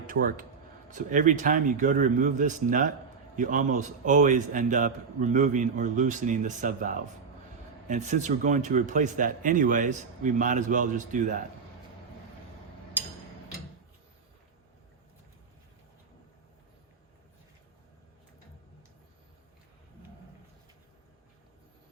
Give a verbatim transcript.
torque. So every time you go to remove this nut, you almost always end up removing or loosening the subvalve. And since we're going to replace that anyways, we might as well just do that.